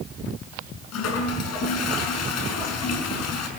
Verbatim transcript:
(no speech)